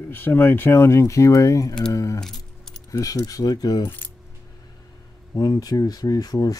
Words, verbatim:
Semi-challenging keyway. Uh, this looks like a one, two, three, four,